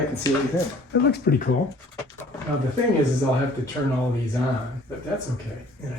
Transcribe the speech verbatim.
I can see what you think. It looks pretty cool. Uh, the thing is, is I'll have to turn all these on, but that's okay. You know,